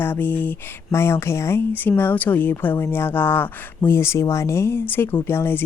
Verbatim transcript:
ပြီးမိုင်းအောင်ခရိုင်စီမံအုပ်ချုပ်ရေးအဖွဲ့ဝင်များကမူရစေဝါနဲ့စိတ်ကူပြောင်းလဲ